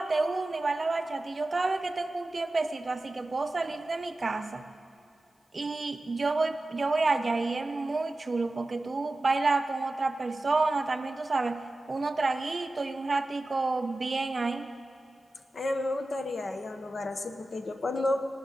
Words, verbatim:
te uno y va a la bachata. Y yo cada vez que tengo un tiempecito, así que puedo salir de mi casa y yo voy, yo voy allá y es muy chulo porque tú bailas con otra persona, también tú sabes, unos traguitos y un ratico bien ahí. A mí me gustaría ir a un lugar así porque yo cuando